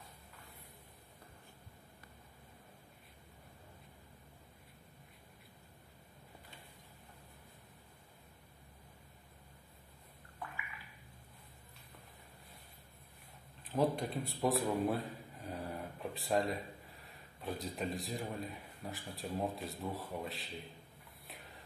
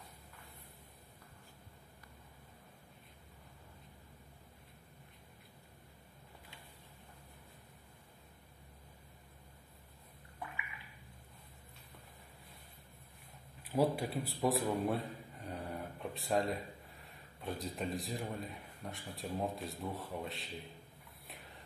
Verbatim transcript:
Вот таким способом мы э, прописали, продетализировали наш натюрморт из двух овощей.